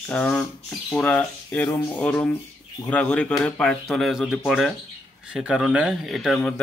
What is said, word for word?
কারণ পুরা এরুম ওরুম ঘোরাঘুরি করে পায়ের তলে যদি পড়ে সে কারণে এটার মধ্যে